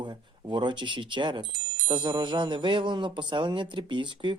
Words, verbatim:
в урочищі Черед та Зарожа не виявлено поселення трипільської